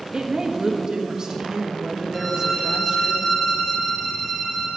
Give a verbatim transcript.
It made little difference to him whether there was a dry strip